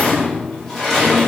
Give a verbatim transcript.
(no speech)